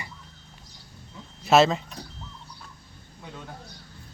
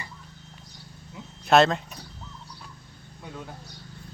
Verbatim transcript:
ใช่ไหมไม่รู้นะ